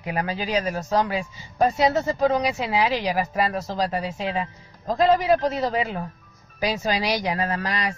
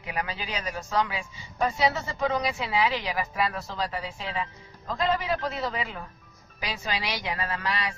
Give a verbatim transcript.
que la mayoría de los hombres paseándose por un escenario y arrastrando su bata de seda. Ojalá hubiera podido verlo. Pensó en ella nada más